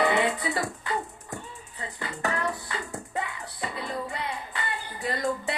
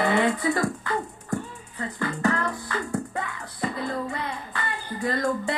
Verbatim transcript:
Head to the coop, touch the bow, shoot, bow, shake a little ass, get a little back.